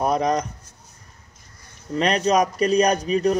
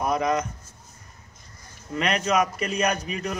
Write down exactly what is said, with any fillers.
और मैं जो आपके लिए आज वीडियो